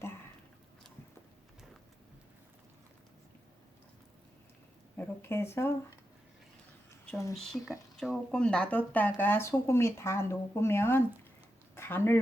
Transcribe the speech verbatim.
이렇게 해서 좀 시간 조금 놔뒀다가 소금이 다 녹으면 간을